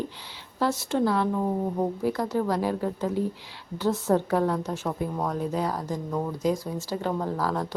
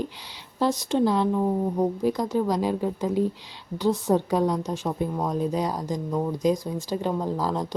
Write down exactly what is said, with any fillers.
First ನಾನು ಹೋಗಬೇಕಾದ್ರೆ ಬನ್ನೇರುಘಟ್ಟದಲ್ಲಿ dress circle ಅಂತ ಶಾಪಿಂಗ್ ಮಾಲ್ ಇದೆ, ಅದನ್ನು ನೋಡಿದೆ. ಸೊ ಇನ್ಸ್ಟಾಗ್ರಾಮಲ್ಲಿ ನಾನಂತೂ